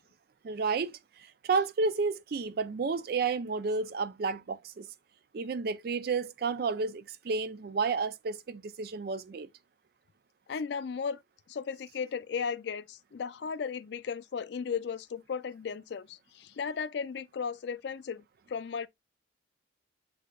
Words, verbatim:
Right? Transparency is key, but most A I models are black boxes. Even their creators can't always explain why a specific decision was made. And the more sophisticated A I gets, the harder it becomes for individuals to protect themselves. Data can be cross referenced from